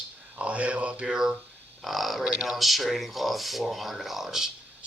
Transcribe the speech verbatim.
I'll have up here, uh, right now it's trading cloth four hundred dollars.